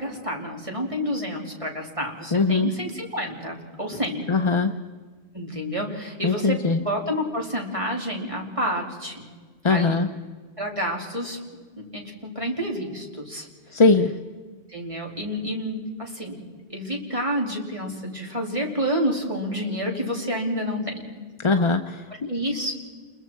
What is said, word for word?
Gastar, não, você não tem duzentos pra gastar, você tem Uhum. cento e cinquenta ou cem, Aham. entendeu? E você Entendi. bota uma porcentagem à parte, ali, Aham. pra gastos, é tipo pra imprevistos, Sim. entendeu? E e, assim, evitar de pensa de fazer planos com o dinheiro que você ainda não tem. Aham. Porque isso